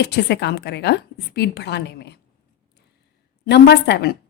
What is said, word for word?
अच्छे से काम करेगा स्पीड बढ़ाने में। Number seven,